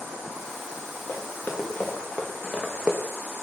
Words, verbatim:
(no speech)